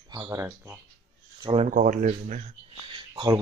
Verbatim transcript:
ফাঁকা রাখবো। চলেন কভার রুমে খড়